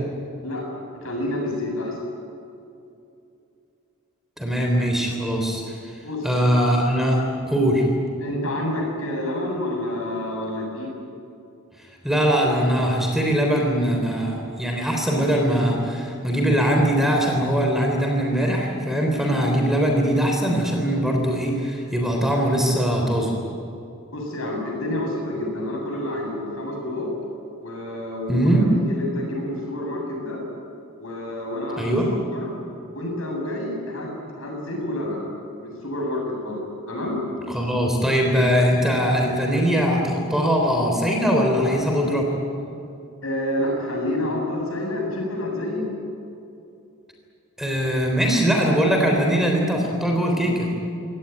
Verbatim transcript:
لا، خلينا في الزيت أحسن. تمام ماشي خلاص. بص، آه انا قول. أنت عندك لبن ولا ولا دقيق؟ لا لا لا، انا هشتري لبن آه، يعني احسن بدل ما ما اجيب اللي عندي ده، عشان هو اللي عندي ده من امبارح فاهم، فانا هجيب لبن جديد احسن عشان برضو ايه، يبقى طعمه لسه طازه. بص يا عم، الدنيا بسيطة جدا. أنا كل اللي عايزه خمس بيضات و... وورق امم. الدقيق اللي أنت تجيبه من السوبر ماركت ده و... ولبن أو ايوه. سكر. وأنت وجاي هات هات زيت ولبن من السوبر ماركت برضه، تمام؟ خلاص طيب، آه، انت الفانيليا هتحطها سايلة ولا عايزها بودرة؟ آه لا، خلينا أفضل سايلة. مش أنت اللي هتزين؟ آه ماشي، لا انا بقول لك على الفانيليا اللي انت هتحطها جوه الكيكة.